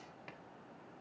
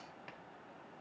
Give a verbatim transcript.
(no speech)